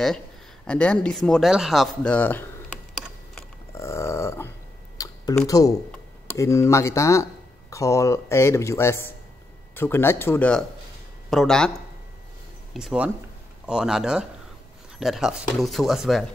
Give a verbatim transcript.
Okay, and then this model have the uh, Bluetooth in Makita called A W S to connect to the product, this one or another that has Bluetooth as well.